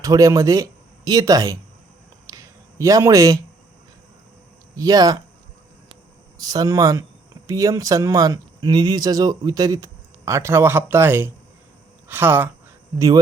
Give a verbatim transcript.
आठवड्यामध्ये येत आहे. यामुळे या सन्मान पी एम सन्मान निधीचा जो वितरित अठरावा हप्ता आहे हा दिवस